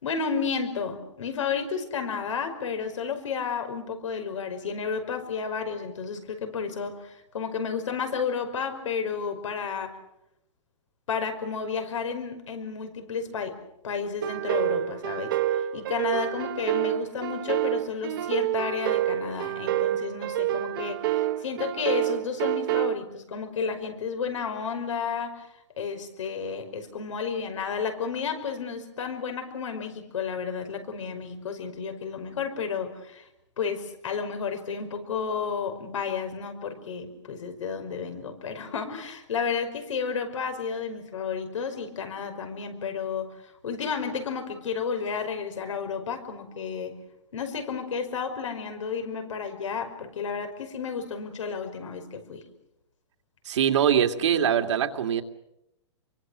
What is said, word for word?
Bueno, miento. Mi favorito es Canadá, pero solo fui a un poco de lugares y en Europa fui a varios, entonces creo que por eso como que me gusta más Europa, pero para, para como viajar en, en múltiples pai- países dentro de Europa, ¿sabes? Y Canadá como que me gusta mucho, pero solo cierta área de Canadá, entonces no sé, como que siento que esos dos son mis favoritos, como que la gente es buena onda, este, es como alivianada. La comida pues no es tan buena como en México, la verdad, la comida de México siento yo que es lo mejor, pero pues a lo mejor estoy un poco bias, ¿no? Porque pues es de donde vengo, pero la verdad que sí, Europa ha sido de mis favoritos y Canadá también, pero últimamente como que quiero volver a regresar a Europa, como que, no sé, como que he estado planeando irme para allá, porque la verdad que sí me gustó mucho la última vez que fui. Sí, no, y es que la verdad la comida